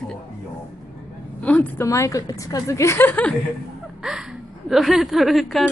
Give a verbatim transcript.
いいよ。もうちょっとマイク近づけどれ撮るかな。